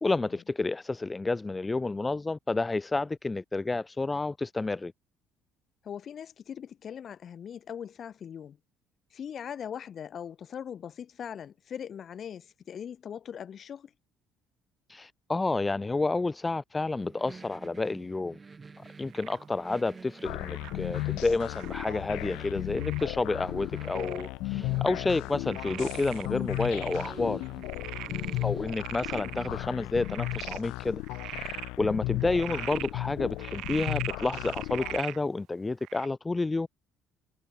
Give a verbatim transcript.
ولما تفتكري إحساس الإنجاز من اليوم المنظم فده هيساعدك إنك ترجعي بسرعة وتستمري. هو في ناس كتير بتتكلم عن أهمية أول ساعة في اليوم. في عادة واحدة أو تصرف بسيط فعلا فرق مع ناس في تقليل التوتر قبل الشغل؟ آه يعني هو أول ساعة فعلا بتأثر على باقي اليوم. يمكن أكتر عادة بتفرق إنك تبدأي مثلا بحاجة هادية كده زي إنك تشربي قهوتك أو أو شايك مثلا في هدوء كده من غير موبايل أو أخبار، أو إنِّك مثلًا تاخدي خمس دقايق تنفُّس عميق كده، ولمّا تبدئي يومِك برضه بحاجة بتحبيها بتلاحظي أعصابِك أهدى وإنتاجيتِك أعلى طول اليوم.